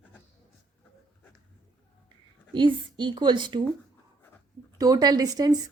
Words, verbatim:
is equals to total distance